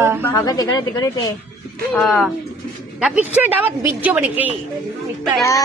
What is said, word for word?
Oh, ganti, ganti, ganti. Oh. Na picture dapat video ba ni kay?